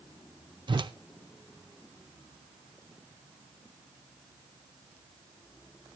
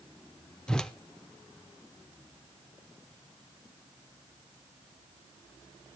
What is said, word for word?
(no speech)